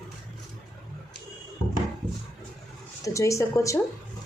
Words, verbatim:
તો જોઈ શકો છો